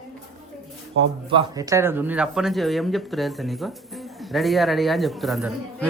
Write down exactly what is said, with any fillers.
అబ్బా ఎట్లయినా నేను అప్పటి నుంచి ఏం చెప్తున్నారు తెలుసా నీకు, రెడీగా రెడీగా అని చెప్తున్నారు అందరు.